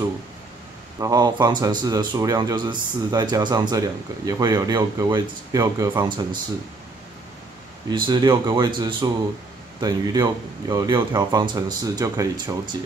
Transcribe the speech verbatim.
数，然后方程式的数量就是四，再加上这两个，也会有六个位六个方程式。于是六个未知数等于六有六条方程式就可以求解。